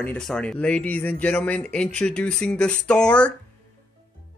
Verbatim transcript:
I need to start it. Ladies and gentlemen, introducing the star,